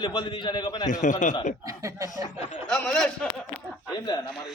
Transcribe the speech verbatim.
Level ini ada apa nih? Nah, Males. Ini lah nama